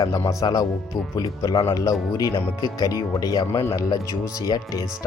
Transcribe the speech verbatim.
அந்த மசாலா உப்பு புளிப்பெல்லாம் நல்லா ஊறி நமக்கு கறி உடையாமல் நல்லா ஜூஸியாக டேஸ்ட்டாக